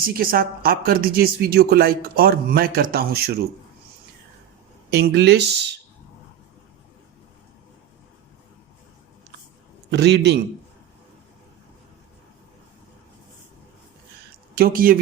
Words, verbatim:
इसी के साथ आप कर दीजिए इस वीडियो को लाइक और मैं करता हूं शुरू। इंग्लिश रीडिंग, क्योंकि ये